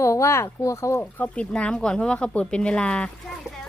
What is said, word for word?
บอกว่ากลัวเขาเขาปิดน้ำก่อนเพราะว่าเขาเปิดเป็นเวลา